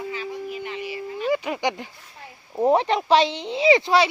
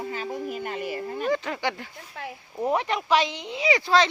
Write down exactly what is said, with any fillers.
หาเบิ่งเห็นน่ะเลยทั้งนั้นโอ้ยจังไปช่วย